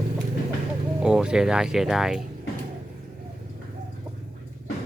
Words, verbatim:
โอ้เสียดายเสียดาย